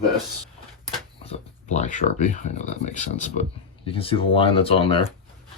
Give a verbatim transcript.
this with a black Sharpie. I know that makes sense, but you can see the line that's on there.